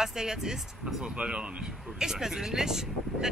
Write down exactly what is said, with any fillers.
was der jetzt ist? Achso, das weiß ich auch noch nicht. Guck ich ich persönlich.